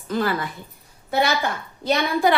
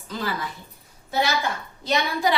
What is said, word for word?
मान आहे. तर आता यानंतर